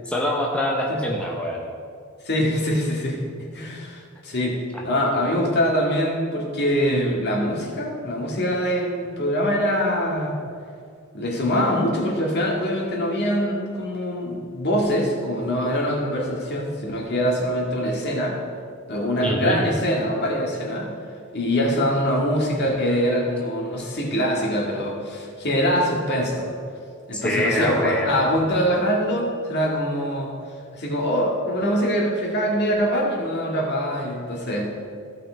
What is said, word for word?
Solo mostrar las tiendas, weón. Sí, sí, sí, sí. Sí, no, a mí me gustaba también porque la música, la música del programa era. Le sumaba mucho porque al final, obviamente, no habían como voces, como no era una conversación, sino que era solamente una escena, una uh-huh. gran escena, varias escenas, y ya estaban una música que era como, no sé si clásica, pero generaba suspenso. Entonces, sí, o sea, a punto de agarrarlo, era como, así como, oh, una música que reflejaba que me iba a atrapar y me atrapaba, entonces,